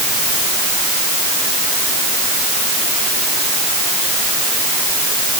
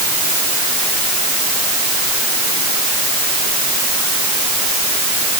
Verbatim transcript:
(no speech)